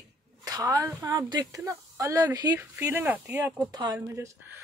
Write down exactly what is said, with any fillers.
थाल आप देखते ना, अलग ही फीलिंग आती है आपको थाल में, जैसे